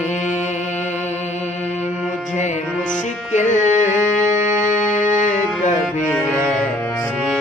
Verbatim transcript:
मुझे मुश्किल कभी